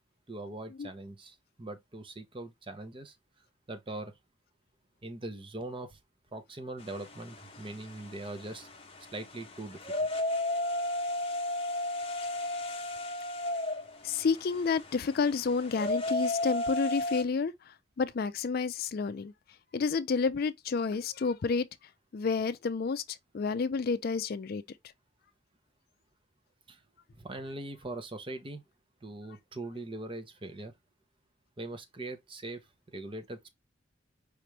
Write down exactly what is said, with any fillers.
to avoid challenge, but to seek out challenges that are in the zone of proximal development, meaning they are just slightly too difficult. Seeking that difficult zone guarantees temporary failure but maximizes learning. It is a deliberate choice to operate where the most valuable data is generated. Finally, for a society to truly leverage failure, we must create safe, regulated